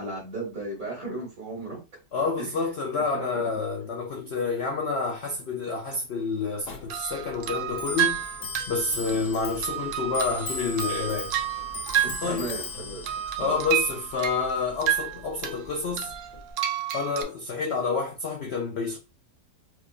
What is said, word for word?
على عداد ده يبقى اخر يوم في عمرك. اه بالظبط. لا انا ده انا كنت يا عم انا حاسب حاسب ال- صاحبة السكن والكلام ده كله، بس مع نفسكم انتوا بقى هاتولي القرايه. تمام طيب. تمام. اه بس فابسط ابسط القصص، انا صحيت على واحد صاحبي كان بيصحى